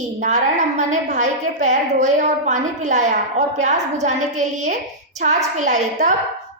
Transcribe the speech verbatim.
नारायण अम्मा ने भाई के पैर धोए और पानी पिलाया और प्यास बुझाने के लिए छाछ पिलाई। तब